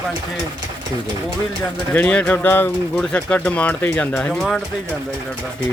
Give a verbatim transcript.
ਪੰਜ ਛੇ ਠੀਕ ਹੈ ਜੀ, ਉਹ ਵੀ ਲਿਜਾਂਦੇ ਨੇ। ਜਿਹੜੀਆਂ ਤੁਹਾਡਾ ਗੁੜ ਸ਼ੱਕਰ ਡਿਮਾਂਡ ਤੇ ਹੀ ਜਾਂਦਾ ਹੈ? ਡਿਮਾਂਡ ਤੇ ਹੀ ਜਾਂਦਾ ਜੀ ਸਾਡਾ।